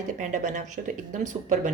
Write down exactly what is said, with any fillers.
રીતે પેંડા બનાવશો તો એકદમ સુપર બને.